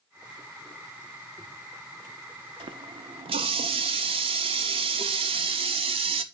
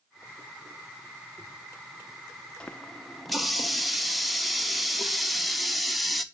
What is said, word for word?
(no speech)